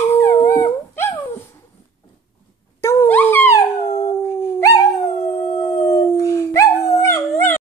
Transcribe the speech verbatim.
(no speech)